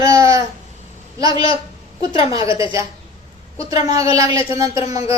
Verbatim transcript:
लागलं कुत्रा महाग त्याच्या कुत्रा महाग लागल्याच्या नंतर मग